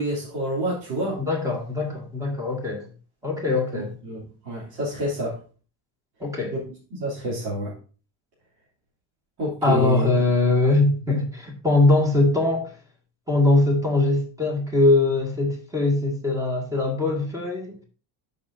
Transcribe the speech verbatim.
Yes or what, tu vois? D'accord, d'accord, d'accord, OK. OK, OK, Donc, heu, ouais, ça serait ça. OK. Ça serait ça, ouais. Alors, OK. heu, pendant ce temps pendant ce temps, j'espère que cette feuille, c'est c'est la c'est la bonne feuille.